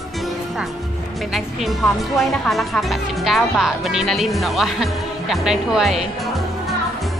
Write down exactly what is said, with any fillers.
สั่งเป็นไอศครีมพร้อมถ้วยนะคะราคาแปดสิบเก้าบาทวันนี้นลินบอกว่าอยากได้ถ้วย